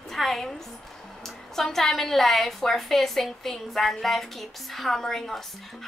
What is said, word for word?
times, sometime in life we're facing things and life keeps hammering us